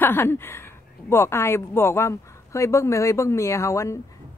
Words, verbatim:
การบอกอายบอกว่าเฮ้ยเบิ้งเมียเฮ้ยเบิ้งเมียเขาวัน